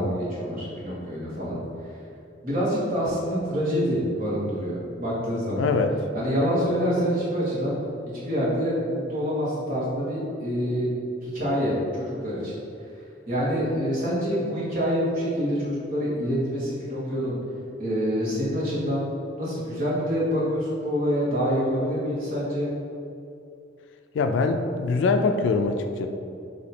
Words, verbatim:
dalga geçiyorlar bir noktayla falan. Birazcık da aslında trajedi barındırıyor baktığın zaman. Evet. Hani yalan söylersen hiçbir açıdan hiçbir yerde mutlu olamazsın tarzında bir e, hikaye çocuklar için. Yani e, sence bu hikayeyi bu şekilde çocuklara iletmesi Pinokyo'nun e, senin açından nasıl, güzel mi de bakıyorsun bu olaya, daha iyi olabilir miydi sence? Ya ben güzel bakıyorum açıkçası.